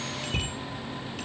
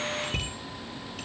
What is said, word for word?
(no speech)